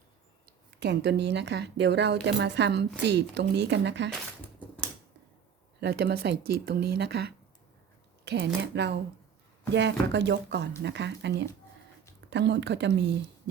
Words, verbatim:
แก่นตัวนี้นะคะเดี๋ยวเราจะมาทำจีบตรงนี้กันนะคะเราจะมาใส่จีบตรงนี้นะคะแขนเนี่ยเราแยกแล้วก็ยกก่อนนะคะอันเนี้ยทั้งหมดเขาจะมี